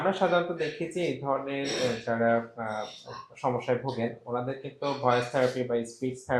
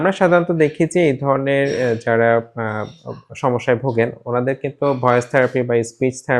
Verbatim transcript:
আমরা সাধারণত দেখি যে এই ধরনের যারা সমস্যায় ভোগেন ওনাদের কিন্তু ভয়েস থেরাপি বা স্পিচ থেরাপি